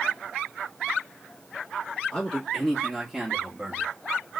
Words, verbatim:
I will do anything I can to help Burger.